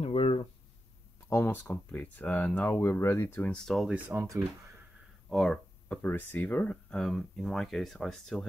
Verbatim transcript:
We're almost complete. Uh, now we're ready to install this onto our upper receiver. Um, in my case, I still